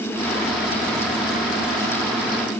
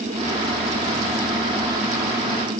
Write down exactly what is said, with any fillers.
(no speech)